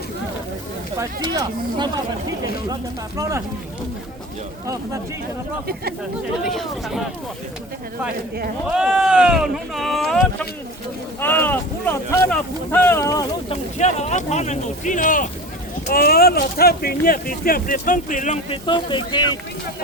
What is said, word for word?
Спасибо. Мама, спасибо. Правда? Ờ, ta chi cho nó đó. Phải. Ô, nó nó trong ờ, phú lò thơ là phú thơ là lúc trong chết là ấp hoa này ngủ chi nữa. Ờ, lò thơ bị nhẹ bị chẹp bị thông bị lòng bị tốt bị gì.